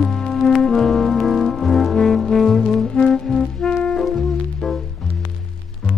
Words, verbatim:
(no speech)